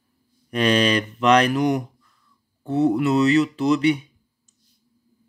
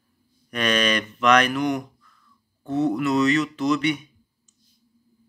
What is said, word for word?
É, vai no, no YouTube